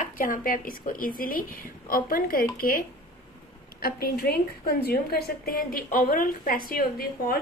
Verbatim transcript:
जहाँ पे आप इसको इजीली ओपन करके अपनी ड्रिंक कंज्यूम कर सकते हैं। The overall capacity of the hall